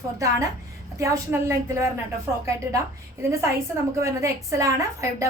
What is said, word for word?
ഫോർത്താണ്. അത്യാവശ്യം നല്ല ലെങ്ത്തിൽ വരണം കേട്ടോ, ഫ്രോക്കായിട്ട് ഇടാം. ഇതിൻ്റെ സൈസ് നമുക്ക് വരുന്നത് എക്സൽ ആണ്. ഫൈവ്